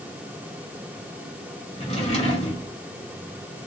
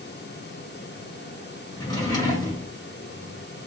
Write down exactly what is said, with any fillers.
(no speech)